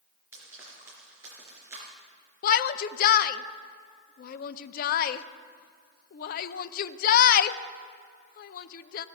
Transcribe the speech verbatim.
Why won't you die? Why won't you die? Why won't you die? Why won't you die?